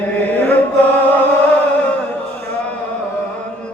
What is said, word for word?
Amen.